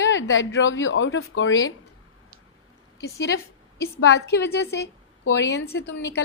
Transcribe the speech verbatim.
that drove you out of Korean? कि सिर्फ इस बात की वजह से कोरियन से तुम निकल